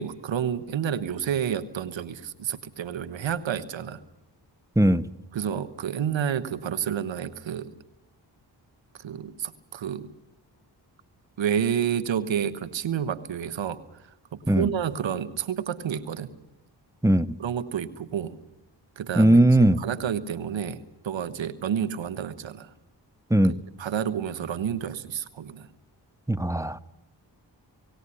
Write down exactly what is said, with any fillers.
막 그런 옛날에 그 요새였던 적이 있- 있었기 때문에 왜냐면 해안가에 있잖아. 음, 그래서 그 옛날 그 바르셀로나의 그, 그, 서- 그 외적의 그런 침입을 막기 위해서 그런 음, 포나 그런 성벽 같은 게 있거든. 음, 그런 것도 이쁘고, 그 다음에 이제 음, 바닷가이기 때문에 너가 이제 러닝 좋아한다 그랬잖아. 그 음. 바다를 보면서 러닝도 할 수 있어, 거기는. 아,